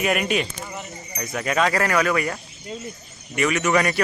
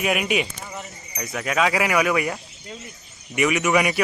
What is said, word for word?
Guarantee है? ऐसा क्या? कहाँ के रहने वाले हो भैया? देवली। देवली दुकान है।